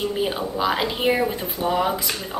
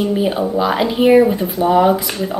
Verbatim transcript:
me a lot in here with the vlogs, with all